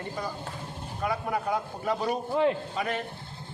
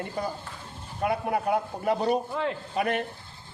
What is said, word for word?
કડકમાં કડક પગલાં ભરો અને